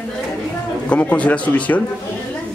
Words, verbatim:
¿Cómo consideras tu visión?